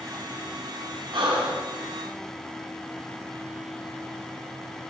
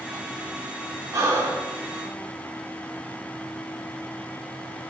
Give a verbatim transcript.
(no speech)